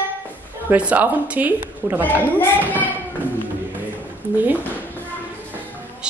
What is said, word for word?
Möchtest du auch einen Tee oder was anderes? Nee. Nee?